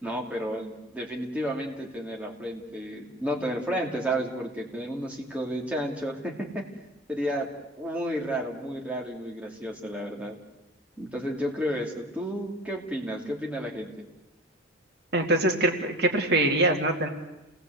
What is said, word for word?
No, pero definitivamente tener la frente, no tener frente, ¿sabes? Porque tener un hocico de chancho sería muy raro, muy raro y muy gracioso, la verdad. Entonces yo creo eso. ¿Tú qué opinas? ¿Qué opina la gente? Entonces, ¿qué, qué preferirías, no?